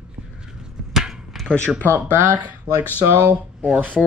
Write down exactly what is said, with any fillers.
Push your pump back like so, or forward.